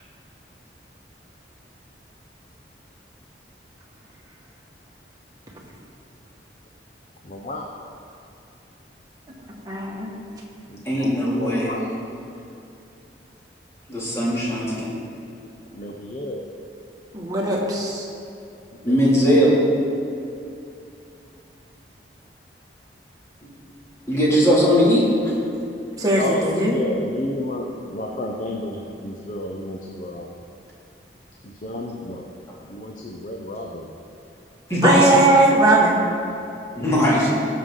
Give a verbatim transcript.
Wow. Ain't no way the sun shines again. Maybe yeah. What else? Menzel. You get yourself something to eat? Seriously? Yeah, my friend Daniel, we went to, uh, he went to Red Robin. Red Robin. Nice.